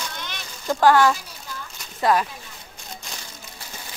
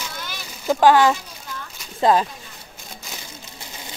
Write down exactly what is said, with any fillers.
Ito pa ha. Isa.